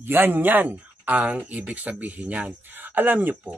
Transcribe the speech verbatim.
Ganyan ang ibig sabihin niyan. Alam niyo po,